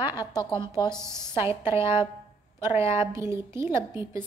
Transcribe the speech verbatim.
atau composite rehability lebih besar